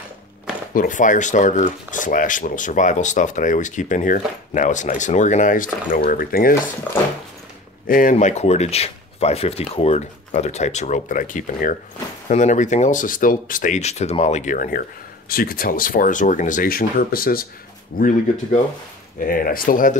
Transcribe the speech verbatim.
little fire starter slash little survival stuff that I always keep in here. Now it's nice and organized, know where everything is. And my cordage, five fifty cord, other types of rope that I keep in here. And then everything else is still staged to the MOLLE gear in here. So you could tell as far as organization purposes, really good to go. And I still had this